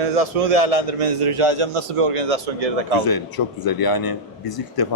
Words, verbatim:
Organizasyonu değerlendirmenizi rica edeceğim. Nasıl bir organizasyon geride kaldı? Güzel, çok güzel. Yani biz ilk defa